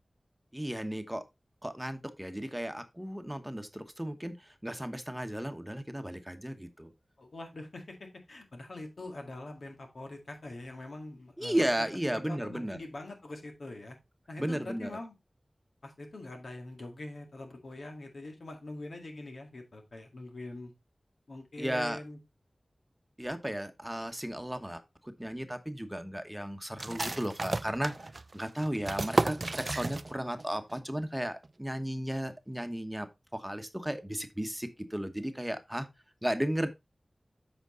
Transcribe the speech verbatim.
Iya nih kok kok ngantuk ya, jadi kayak aku nonton The Strokes tuh mungkin nggak sampai setengah jalan, udahlah kita balik aja gitu. Oh, waduh. Padahal itu adalah band favorit Kakak ya, yang memang, eee, Iya iya, intensitasnya bener tuh bener. tinggi banget tuh ke situ ya. Nah itu Bener berarti bener. memang pas itu nggak ada yang joget atau bergoyang gitu, jadi cuma nungguin aja gini ya gitu, kayak nungguin mungkin Ya ya apa ya, eee, sing along lah, ikut nyanyi tapi juga nggak yang seru gitu loh, Kak. Karena nggak tahu ya, mereka cek sound-nya kurang atau apa, cuman kayak nyanyinya nyanyinya vokalis tuh kayak bisik-bisik gitu loh. Jadi kayak, "Hah? Nggak denger."